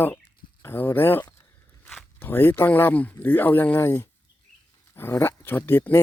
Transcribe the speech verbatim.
เอาแล้วถอยตั้งลำหรือเอายังไงเอาละช็อตเด็ดแน่